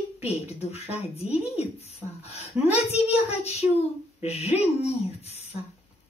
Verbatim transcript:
Теперь душа дивится, на тебе хочу жениться.